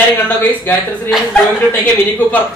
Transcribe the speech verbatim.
Guys, Gayatri Sri is going to take a Mini Cooper.